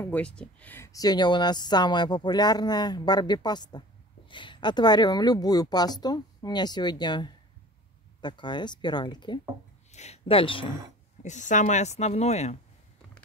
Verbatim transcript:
в гости. Сегодня у нас самая популярная Барби-паста. Отвариваем любую пасту. У меня сегодня такая, спиральки. Дальше. И самое основное.